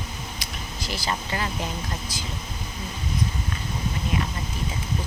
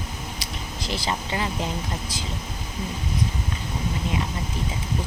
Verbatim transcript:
সেই সাপটা না ব্যাঙ খাচ্ছিল। মানে আমার দিদা তো